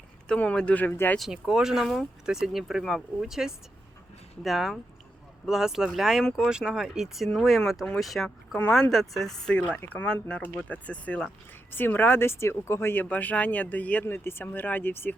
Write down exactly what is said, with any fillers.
Тому ми дуже вдячні кожному, хто сьогодні приймав участь. Да. Благословляємо кожного і цінуємо, тому що команда – це сила, і командна робота – це сила. Всім радості, у кого є бажання, доєднуйтеся, ми раді всіх